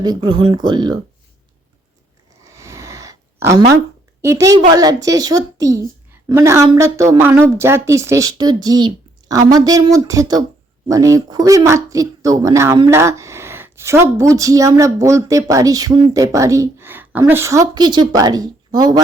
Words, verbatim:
গ্রহণ করলো। আমার এটাই বলার যে সত্যি মানে আমরা তো মানব জাতি শ্রেষ্ঠ জীব, আমাদের মধ্যে তো মানে খুবই মাতৃত্ব, মানে আমরা সব বুঝি, আমরা বলতে পারি, শুনতে পারি, আমরা সব কিছু পারি। ভগবান